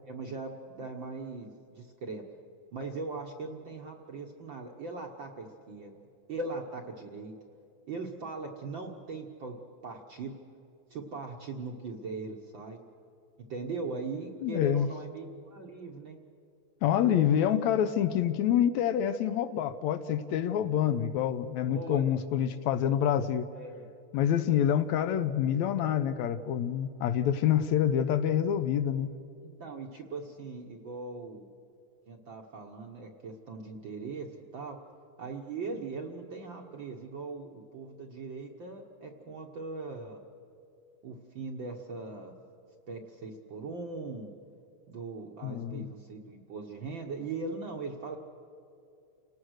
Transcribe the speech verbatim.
É, mas já é mais discreto. Mas eu acho que ele não tem rabo preso com nada. Ele ataca a esquerda, ele ataca a direita, ele fala que não tem pa- partido. Se o partido não quiser, ele sai. Entendeu? Aí, querendo ou É, não, é meio que um alívio, né? é um alívio. E é um cara assim que, que não interessa em roubar. Pode ser que esteja roubando, igual é muito comum Pode. os políticos fazer no Brasil. É, Mas assim, ele é um cara milionário, né, cara? Pô, não- a vida financeira dele tá bem resolvida, né? então, e tipo assim, igual a gente tava falando, é questão de interesse e tal. Aí ele, ele não tem rabo preso, igual o, o povo da direita é contra o fim dessa PEC seis por um, do, às vezes, Hum. não sei, do imposto de renda, e ele não, ele fala